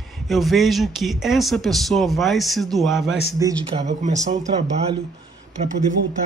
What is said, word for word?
eu vejo que essa pessoa vai se doar, vai se dedicar, vai começar um trabalho para poder voltar